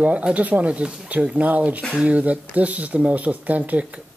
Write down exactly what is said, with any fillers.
I just wanted to, to acknowledge to you that this is the most authentic